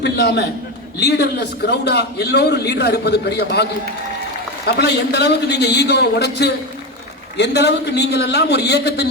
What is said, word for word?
இல்லாம லீடர்லெஸ் கிரௌடா எல்லோரும் லீடரா இருப்பது பெரிய பாக்கியம். அப்பெல்லாம் எந்த அளவுக்கு நீங்க ஈகோவை உடைச்சு எந்த அளவுக்கு நீங்கள் எல்லாம் ஒரு இயக்கத்தின்